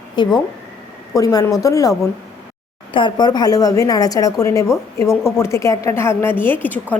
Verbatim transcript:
এবং পরিমাণ মতন লবণ। তারপর ভালোভাবে নাড়াচাড়া করে নেব এবং ওপর থেকে একটা ঢাকনা দিয়ে কিছুক্ষণ